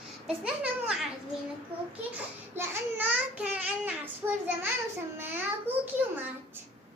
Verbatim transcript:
بس نحن مو عاجبين كوكي لأنه كان عندنا عصفور زمان وسميناه كوكي ومات.